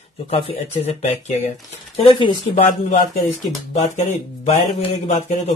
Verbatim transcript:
जो काफी अच्छे से पैक किया गया। चलिए फिर इसकी बाद में बात करें इसकी बात करें बायर वगैरह की बात करें तो